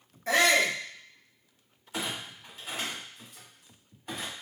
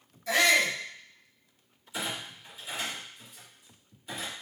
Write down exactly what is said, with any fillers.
Hey!